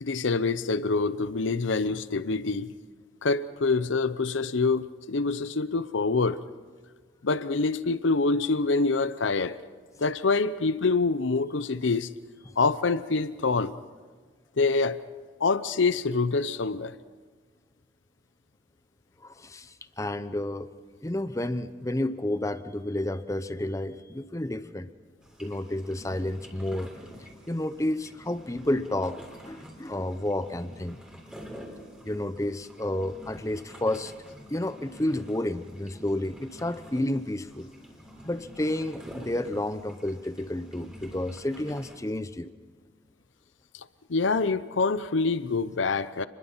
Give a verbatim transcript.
City celebrates the growth, village values stability. Cut pushes pushes you, city pushes you to forward. But village people hold you when you are tired. That's why people who move to cities often feel torn. They ought says rooted somewhere. And uh, you know, when when you go back to the village after city life, you feel different. You notice the silence more. You notice how people talk, uh, walk, and think. You notice, uh, at least first, you know, it feels boring. Then slowly it starts feeling peaceful. But staying there long term feels difficult too, because city has changed you. Yeah, you can't fully go back.